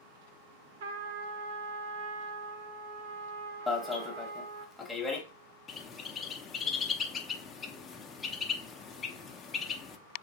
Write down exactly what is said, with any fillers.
Uh, teleport back in. Okay, you ready?